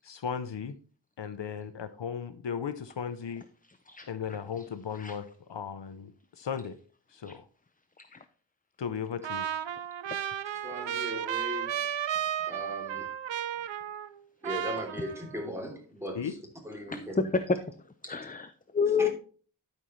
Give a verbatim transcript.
Swansea, and then at home they're away to Swansea, and then at home to Bournemouth on Sunday. So, Toby, over to you. Swansea away. Um, yeah, that might be a tricky one, but only we can.